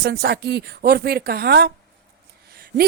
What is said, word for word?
प्रशंसा की और फिर कहा,